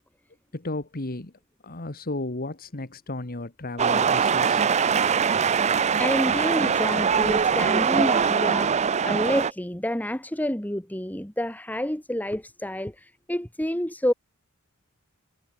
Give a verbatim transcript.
Utopia. Uh, so, what's next on your travel wish list? I am being drawn to Scandinavia uh, lately. The natural beauty, the high lifestyle, it seems so